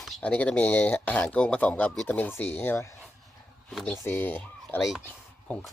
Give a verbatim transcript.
อันนี้ก็จะมีอาหารกุ้งผสมกับวิตามินซีใช่ไหมวิตามินซีอะไรอีกผง